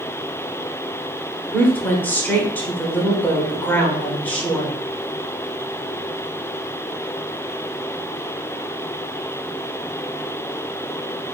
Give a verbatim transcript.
Ruth went straight to the little boat aground on the shore.